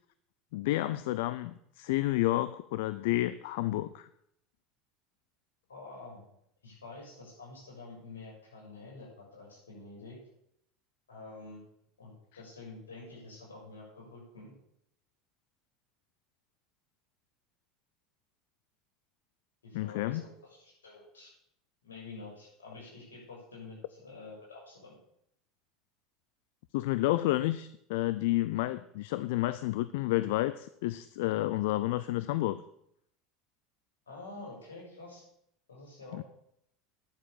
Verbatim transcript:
B. Amsterdam, C. New York oder D. Hamburg? Oh, ich weiß, dass Amsterdam mehr Kanäle hat als Venedig. Ähm, und deswegen denke ich, es hat auch mehr Brücken. Die Frage Okay. ist, ob das stimmt. Maybe not. Aber ich, ich gehe trotzdem mit, äh, mit Amsterdam. Du es mir glaubst oder nicht, äh, die, mei- die Stadt mit den meisten Brücken weltweit ist äh, unser wunderschönes Hamburg. Ah, okay, krass. Das ist ja auch